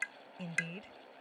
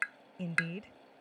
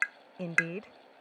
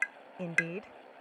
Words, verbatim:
Indeed,